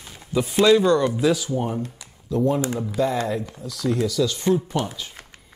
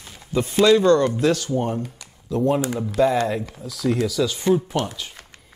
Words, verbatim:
The flavor of this one, the one in the bag, let's see here, it says fruit punch.